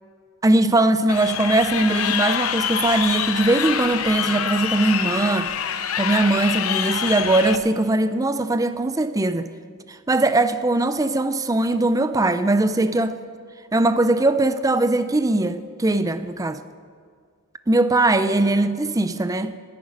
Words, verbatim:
A gente falando esse negócio de comércio, eu lembrei de mais uma coisa que eu faria, que de vez em quando eu penso, já conversei com a minha irmã, com a minha mãe sobre isso, e agora eu sei que eu faria, nossa, eu faria com certeza. Mas é, é, tipo, eu não sei se é um sonho do meu pai, mas eu sei que eu- é uma coisa que eu penso que talvez ele queria, queira, no caso. Meu pai, ele é eletricista, né?